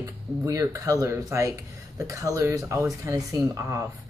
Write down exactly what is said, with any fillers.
weird colors. Like the colors always kind of seem off.